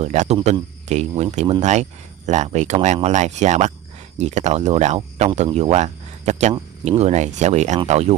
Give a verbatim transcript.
đã tung tin chị Nguyễn Thị Minh Thái là bị công an Malaysia bắt vì cái tội lừa đảo trong tuần vừa qua. Chắc chắn những người này sẽ bị ăn tội du